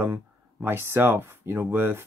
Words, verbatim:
um, myself, you know, with